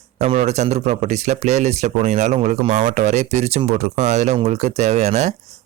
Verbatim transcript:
நம்மளோட சந்துரு ப்ராப்பர்ட்டிஸில் ப்ளேலிஸ்ட்டில் போனீங்கனாலும் உங்களுக்கு மாவட்டம் வரைய பிரிச்சும் போட்டிருக்கோம். அதில் உங்களுக்கு தேவையான